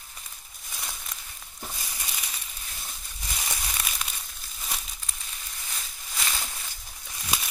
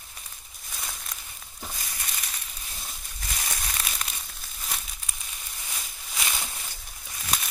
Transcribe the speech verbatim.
(no speech)